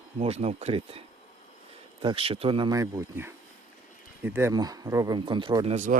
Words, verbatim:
можна вкрити. Так що то на майбутнє. Йдемо, робимо контрольне зважування.